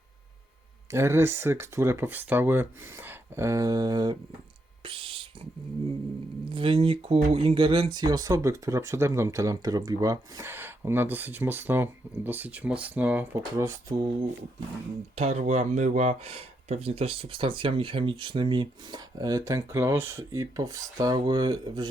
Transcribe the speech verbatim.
rysy, które powstały w wyniku ingerencji osoby, która przede mną te lampy robiła. Ona dosyć mocno, dosyć mocno po prostu tarła, myła, pewnie też substancjami chemicznymi ten klosz i powstały w